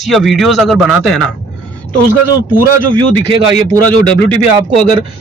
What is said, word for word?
या वीडियोस अगर बनाते हैं ना, तो उसका जो पूरा जो व्यू दिखेगा, ये पूरा जो डब्ल्यू टी पी आपको अगर